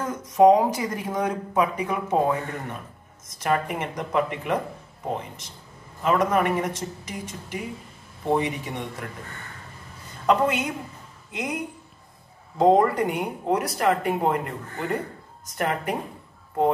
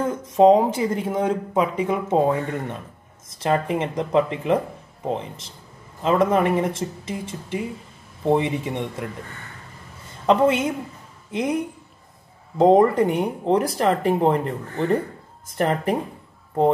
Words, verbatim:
Form ചെയ്തിരിക്കുന്ന ഒരു particular പോയിന്റിൽ നിന്നാണ്, starting at the particular point. അവിടെ നിന്നാണ് ഇങ്ങനെ ചുറ്റി ചുറ്റി പോയിരിക്കുന്നത് ത്രെഡ്. അപ്പോൾ ഈ ഈ ബോൾട്ടിന് ഒരു സ്റ്റാർട്ടിങ് പോയിന്റേ ഉള്ളൂ, ഒരു സ്റ്റാർട്ടിങ്